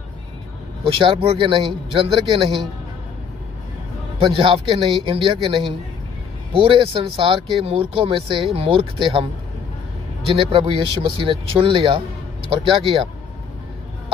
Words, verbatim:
हुशियारपुर के नहीं, जलंधर के नहीं, पंजाब के नहीं, इंडिया के नहीं, पूरे संसार के मूर्खों में से मूर्ख थे हम, जिन्हें प्रभु यीशु मसीह ने चुन लिया और क्या किया,